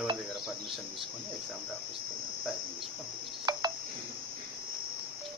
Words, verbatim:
ఎవరి దగ్గర పర్మిషన్ తీసుకొని ఎగ్జామ్ రాపిస్తున్నా, టైం తీసి పంపించేస్తాను.